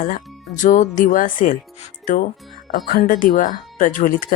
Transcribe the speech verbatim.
जो दिवा असेल तो अखंड दिवा प्रज्वलित